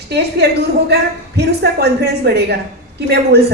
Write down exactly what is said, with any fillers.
stage fear दूर होगा, फिर उसका कॉन्फिडेंस बढ़ेगा कि मैं बोल सकता